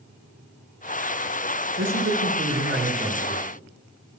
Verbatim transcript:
This is the conclusion I had jumped to.